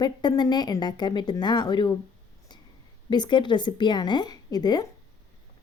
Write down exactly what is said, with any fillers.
പെട്ടെന്ന് തന്നെ ഉണ്ടാക്കാൻ പറ്റുന്ന ഒരു ബിസ്ക്കറ്റ് റെസിപ്പിയാണ് ഇത്.